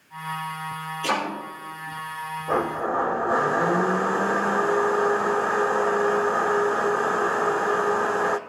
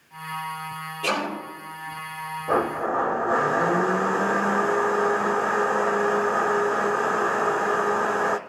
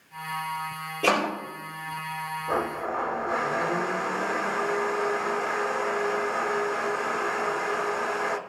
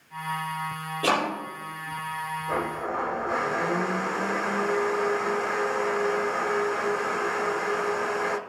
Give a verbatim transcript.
(no speech)